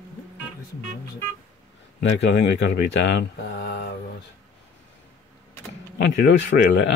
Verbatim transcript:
This one, is it? No, because I think they've got to be down. Ah, right. Aren't you, those three a litre?